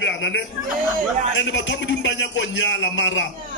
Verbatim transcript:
And the Batomudin Banya Nyala Mara.